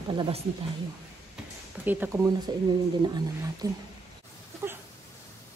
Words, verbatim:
Palabas na tayo. Pakita ko muna sa inyo yung dinaanan natin.